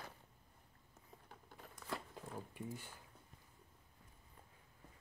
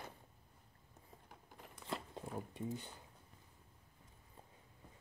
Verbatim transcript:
Apologies.